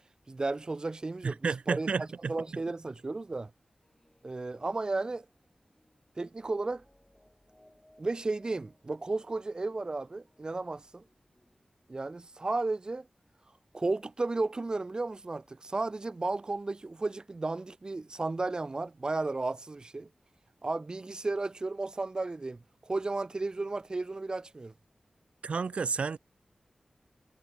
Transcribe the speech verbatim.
Biz derviş olacak şeyimiz yok. Biz parayı saçma sapan şeyleri saçıyoruz da. Ee, ama yani teknik olarak ve şey diyeyim. Bak koskoca ev var abi. İnanamazsın. Yani sadece koltukta bile oturmuyorum biliyor musun artık? Sadece balkondaki ufacık bir dandik bir sandalyem var. Bayağı da rahatsız bir şey. Abi bilgisayarı açıyorum o sandalyedeyim. Kocaman televizyonum var televizyonu bile açmıyorum. Kanka sen